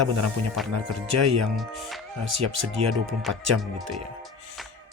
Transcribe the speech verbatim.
beneran punya partner kerja yang uh, siap sedia dua puluh empat jam gitu ya.